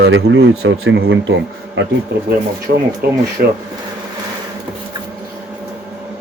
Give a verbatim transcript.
регулюється оцим гвинтом. А тут проблема в чому? В тому, що